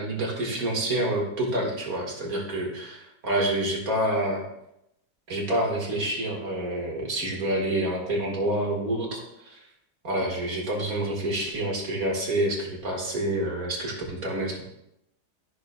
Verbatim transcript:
La liberté financière, heu, totale, tu vois? C'est-à-dire que, voilà, j'ai j'ai pas j'ai pas à réfléchir, heu, si je veux aller à un tel endroit ou autre. Voilà, j'ai j'ai pas besoin de réfléchir: «Est-ce que j'ai assez? Est-ce que j'ai pas assez? Heu, est-ce que je peux me permettre?»